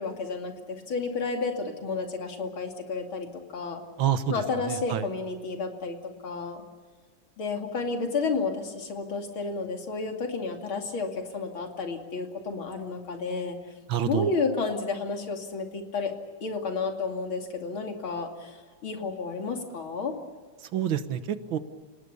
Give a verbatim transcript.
わけじゃなくて、普通にプライベートで友達が紹介してくれたりとか、ああ、そうまあ、ですよね。新しいはい。コミュニティだったりとか、で、他に別でも私仕事をしてるので、そういう時に新しいお客様と会ったりっていうこともある中で、なるほど。どういう感じで話を進めていったらいいのかなと思うんですけど、何かいい方法ありますか？そうですね、結構